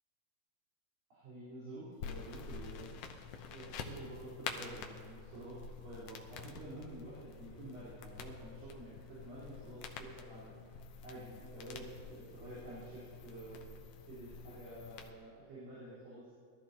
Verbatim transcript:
Aí so, ja, wirklich. Ja, ich stelle mir so vorstellen, so, weil auch mit den anderen Leuten, die tun halt so von Shoppen, mit Christmas, so, eigentlich, weil, weil, weil, eigentlich, für, für die Tage, für die Leute,